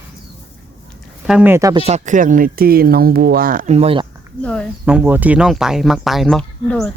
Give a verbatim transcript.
ทางแม่เจ้าไปซักเครื่องนี่ที่น้องบัวอันบ่ล่ะโดยน้องบัวที่น้องไปมักไปบ่โดย